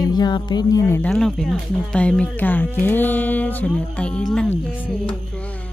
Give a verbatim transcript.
giờ bên như này đó là bênไปเมกาเจ้ชนไตลังซิ